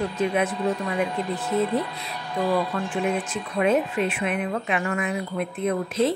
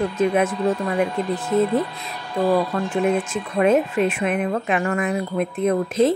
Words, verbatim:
সবজির গাছগুলো তোমাদেরকে দেখিয়ে দিই। তো এখন চলে যাচ্ছি ঘরে, ফ্রেশ হয়ে নেব, কেননা আমি ঘুমের থেকে উঠেই